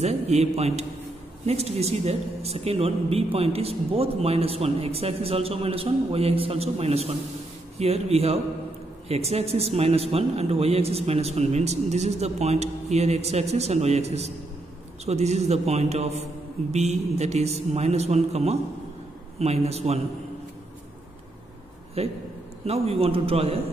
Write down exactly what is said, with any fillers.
the A point. Next we see that second one, B point is both minus one. X axis also minus one, Y axis also minus one. Here we have X axis minus one and Y axis minus one, means this is the point here, X axis and Y axis. So this is the point of B, that is minus one comma minus one. Right? Now we want to draw a